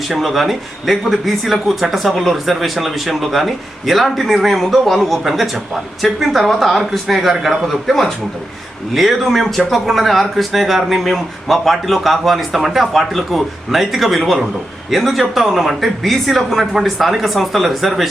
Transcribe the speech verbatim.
విషయంలో కానీ లేకపోతే బీసీలకు చట్టసభల్లో రిజర్వేషన్ల విషయంలో కానీ ఎలాంటి నిర్ణయం ఉందో వాళ్ళు ఓపెన్గా చెప్పాలి. చెప్పిన తర్వాత ఆర్ కృష్ణయ్య గారి గడప దొక్కితే మంచిగా ఉంటుంది. లేదు మేము చెప్పకుండానే ఆర్ కృష్ణయ్య గారిని మేము మా పార్టీలోకి ఆహ్వానిస్తామంటే ఆ పార్టీలకు నైతిక విలువలు ఉండవు. ఎందుకు చెప్తా ఉన్నామంటే బీసీలకు ఉన్నటువంటి స్థానిక సంస్థల రిజర్వేషన్